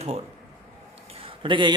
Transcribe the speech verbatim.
Four तो ठीक है।